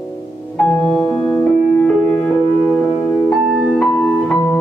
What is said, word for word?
(no speech)